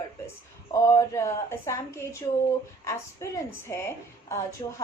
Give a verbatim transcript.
Purpose. और असम के जो एस्पिरेंट्स है, जो